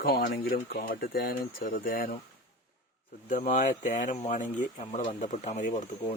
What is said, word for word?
ആണെങ്കിലും കാട്ടുതേനും ചെറുതേനും ശുദ്ധമായ തേനും ആണെങ്കിൽ നമ്മൾ ബന്ധപ്പെട്ടാൽ മതി. പുറത്തു പോകും.